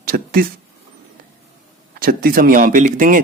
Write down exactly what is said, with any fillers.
छत्तीस छत्तीस हम यहाँ पे लिख देंगे,